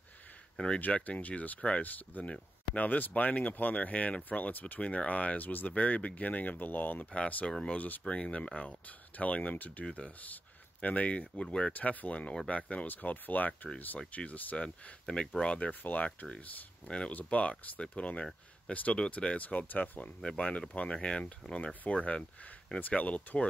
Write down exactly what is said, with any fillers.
and rejecting Jesus Christ, the new. Now this binding upon their hand and frontlets between their eyes was the very beginning of the law in the Passover, Moses bringing them out, telling them to do this. And they would wear tefillin, or back then it was called phylacteries, like Jesus said. They make broad their phylacteries. And it was a box they put on their, they still do it today, it's called tefillin. They bind it upon their hand and on their forehead, and it's got little Torah